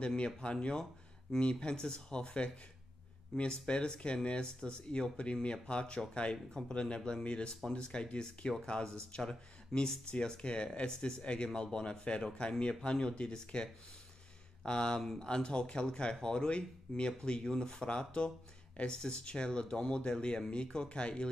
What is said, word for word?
de mi panjo, mi pensas ho fek, mi esperas ke ne estas io pri mia paĉjo kaj kompreneble mi respondis kaj diris kio okazas, ĉar mi scias ke estis ege malbona afero kaj mia panjo diris ke um, antaŭ kelkaj horoj mia pli juna frato estis ĉe la domo de lia amiko kaj ili